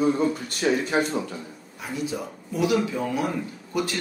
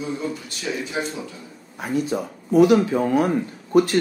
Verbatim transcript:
이건 불치야 이렇게 할 수는 없잖아요. 아니죠. 모든 병은 고칠